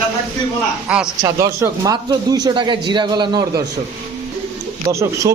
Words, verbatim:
আচ্ছা দর্শক, মাত্র দুইশো টাকায় জিরা গলা নর দর্শক দর্শক